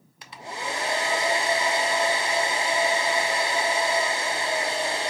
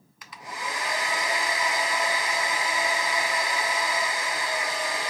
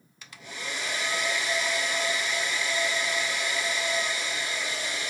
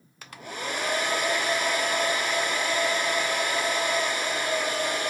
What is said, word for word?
(no speech)